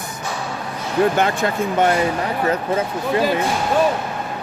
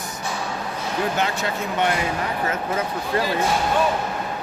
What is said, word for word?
Good back checking by Macrith, put up for Finley.